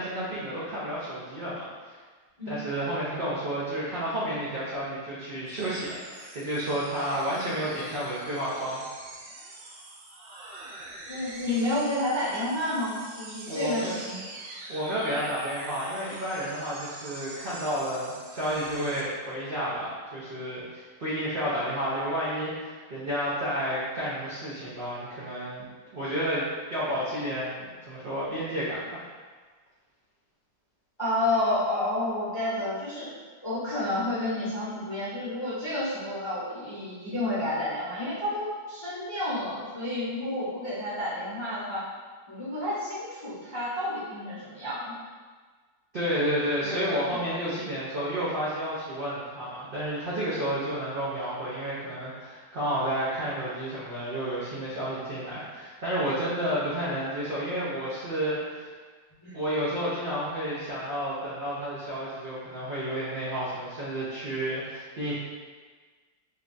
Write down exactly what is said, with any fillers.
是他病了，都看不了手机了嘛。但是后面他跟我说，就是看到后面那条消息就去休息了，也就是说他完全没有点开我的对话框。你没有给他打电话吗？就是这个事情。我没有给他打电话，因为一般人的话就是看到了消息就会回一下吧，就是不一定非要打电话，就是万一人家在干什么事情吧，你可能我觉得要保持一点怎么说边界感吧。哦哦，我 get 了，就是我可能会跟你相处不一样，就是如果这个时候的话，我一一定会给他打电话，因为他都生病了，所以如果我不给他打电话的话，我就不太清楚他到底病成什么样了。对对对，所以我后面六七点的时候又发消息问了他嘛，但是他这个时候就能够秒回，因为可能刚好在看手机什么的，又有新的消息进来。但是我真的不太能接受，因为我是我有时候经常会想要等到他的消息，就可能会有点内耗什么，甚至去另